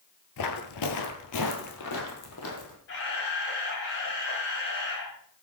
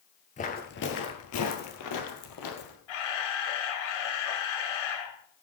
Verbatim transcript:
(no speech)